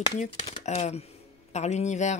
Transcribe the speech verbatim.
soutenu euh, par l'univers